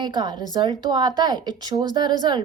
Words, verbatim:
का रिजल्ट तो आता है, इट शोज द रिजल्ट,